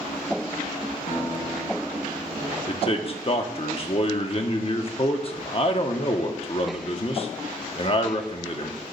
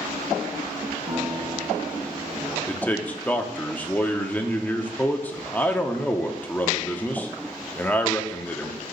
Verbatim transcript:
It takes doctors, lawyers, engineers, poets. I don't know what to run the business, and I reckon that